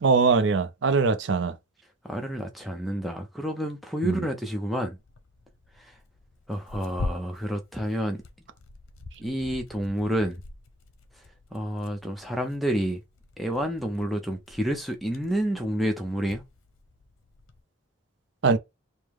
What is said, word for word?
어, 아니야. 알을 낳지 않아. 알을 낳지 않는다. 그러면 포유를 음. 할 뜻이구만. 어허, 그렇다면 이 동물은 어, 좀 사람들이 애완동물로 좀 기를 수 있는 종류의 동물이에요? 아,